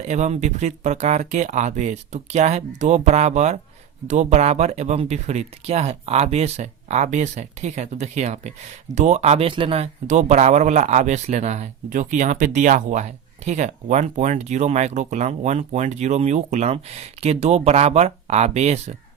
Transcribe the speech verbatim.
एवं विपरीत प्रकार के आवेश। तो क्या है, दो बराबर दो बराबर एवं विपरीत क्या है, आवेश है, आवेश है। ठीक है, तो देखिए यहाँ पे दो आवेश लेना है, दो बराबर वाला आवेश लेना है जो कि यहाँ पे दिया हुआ है। ठीक है, one point zero micro coulomb, one point zero mu coulomb के दो बराबर आवेश